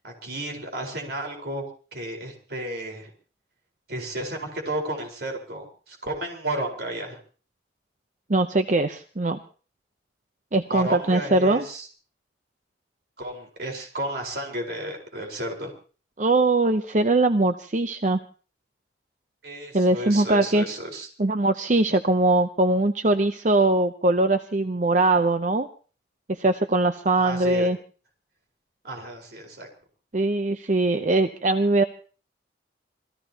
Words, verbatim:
Aquí hacen algo que, este, que se hace más que todo con el cerdo. Comen moronga ya. No sé qué es, no. ¿Es con carne de Moronga cerdo? es con, es con la sangre de- del cerdo. Oh, y será la morcilla, que le Eso, decimos eso, acá eso, que eso es es. la morcilla, como, como un chorizo color así morado, ¿no? Que se hace con la Así es. sangre. Ajá, sí, exacto. Sí, sí, eh, a mí me